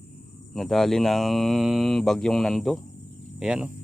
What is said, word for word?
Nadali ng bagyong Nando. Ayan, oh.